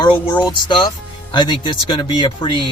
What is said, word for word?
World stuff. I think that's going to be a pretty